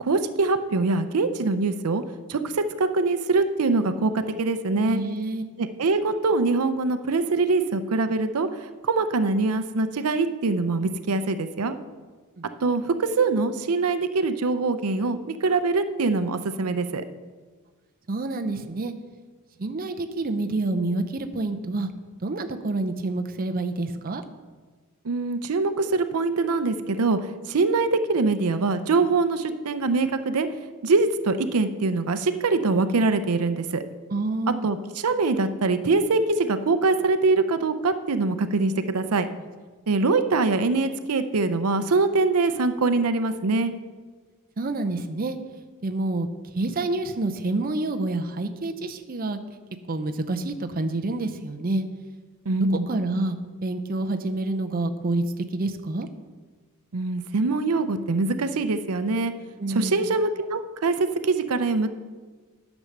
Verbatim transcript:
公式発表や現地のニュースを直接確認するっていうのが効果的ですね。ええ。で、英語と日本語のプレスリリースを比べると、細かなニュアンスの違いっていうのも見つけやすいですよ。あと、複数の信頼できる情報源を見比べるっていうのもおすすめです。そうなんですね。信頼できるメディアを見分けるポイントはどんなところに注目すればいいですか？うん、注目するポイントなんですけど、信頼できるメディアは情報の出典が明確で、事実と意見っていうのがしっかりと分けられているんです。ああと、記者名だったり訂正記事が公開されているかどうかっていうのも確認してください。で、ロイターや エヌエイチケー っていうのはその点で参考になりますね。そうなんですね。でも、経済ニュースの専門用語や背景知識が結構難しいと感じるんですよね。どこかうんら勉強を始めるのが効率的ですか？うん、専門用語って難しいですよね。初うん。心者向けの解説記事から読む